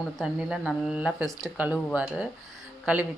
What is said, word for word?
மூணு தண்ணியில் நல்லா ஃபஸ்ட்டு கழுவுவார். கழுவி